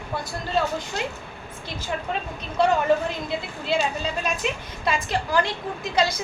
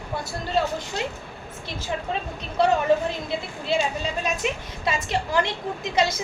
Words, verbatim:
পছন্দ হলে অবশ্যই স্ক্রিনশট করে বুকিং করো। অল ওভার ইন্ডিয়াতে কুরিয়ার অ্যাভেলেবেল আছে। তো আজকে অনেক কুর্তির কালেকশন